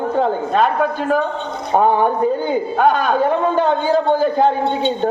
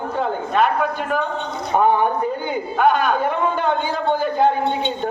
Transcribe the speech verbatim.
అది దేని ఎలముండా వీరభోజ చారింటికి